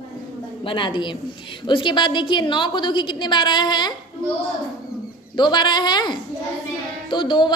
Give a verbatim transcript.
बना दिए। उसके बाद देखिए नौ को देखिए कितने बार आया है, दो, दो बार आया है, तो दो